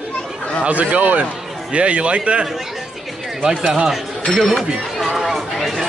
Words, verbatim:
How's it going? Yeah, you like that? You like that, huh? It's a good movie.